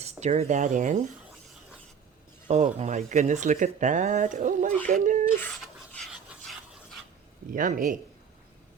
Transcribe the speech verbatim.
Stir that in. Oh my goodness, look at that. Oh my goodness. Yummy.